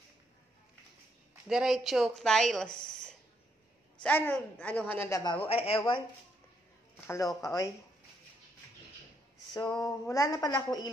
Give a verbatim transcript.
Diretso tiles. Saan ano ka ng lababo? Ay, ewan. Nakaloka, oy. So, wala na pala akong ilaw.